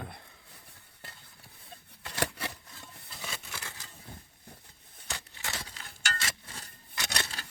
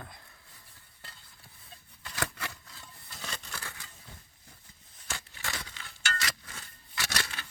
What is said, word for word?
(no speech)